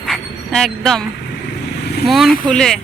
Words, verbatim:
একদম মন খুলে।